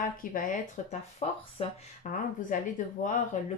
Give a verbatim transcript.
qui va être ta force. Hein, vous allez devoir le